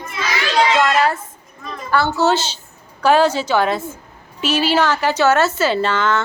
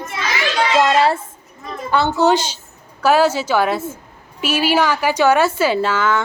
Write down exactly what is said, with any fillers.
ચોરસ. અંકુશ કયો છે ચોરસ? ટીવીનો આકાર ચોરસ છે ના.